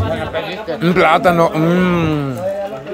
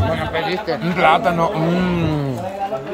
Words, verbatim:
Un plátano. Mmm.